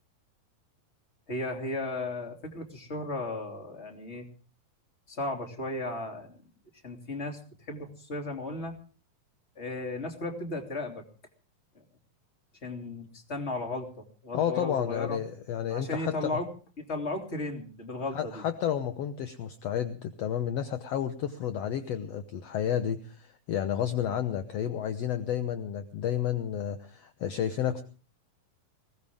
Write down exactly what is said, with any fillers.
هي هي فكرة الشهرة يعني إيه، صعبة شوية، عشان في ناس بتحب الخصوصية زي ما قلنا. آه، الناس كلها بتبدأ تراقبك عشان تستنى على غلطة اه غلطة ولو طبعا، يعني صغيرة، يعني انت عشان حتى يطلعوك يطلعوك ترند بالغلطة ح- دي. حتى لو ما كنتش مستعد تمام، الناس هتحاول تفرض عليك ال- الحياة دي. يعني غصب عنك هيبقوا عايزينك دايما، انك دايما آه، شايفينك